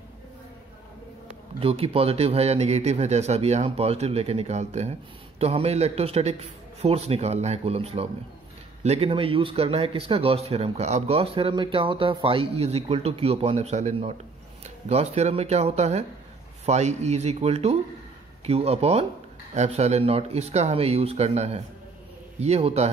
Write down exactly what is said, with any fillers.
जो कि पॉजिटिव है या नेगेटिव है, जैसा भी है, हम पॉजिटिव लेके निकालते हैं। तो हमें इलेक्ट्रोस्टैटिक फोर्स निकालना है कूलम्स लॉ में, लेकिन हमें यूज करना है किसका? गॉस थ्योरम का। अब गॉस थ्योरम में क्या होता है? Phi E is equal to Q upon epsilon not. Gauss theorem में क्या होता है? Phi E is equal to Q upon epsilon not. इसका हमें यूज करना है। ये होता है